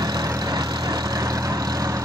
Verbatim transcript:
(no speech)